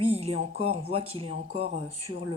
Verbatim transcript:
Lui, il est encore, on voit qu'il est encore sur le,